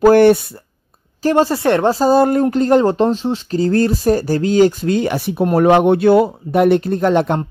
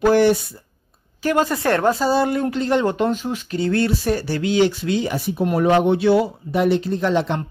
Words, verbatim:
pues, ¿qué vas a hacer? Vas a darle un clic al botón suscribirse de B X B, así como lo hago yo. Dale clic a la campanita